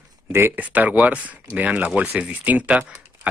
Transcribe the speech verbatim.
de Star Wars. Vean, la bolsa es distinta.